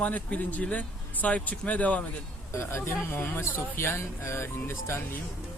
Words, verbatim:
emanet bilinciyle sahip çıkmaya devam edelim. Adım Muhammed Sufyan, Hindistanlıyım.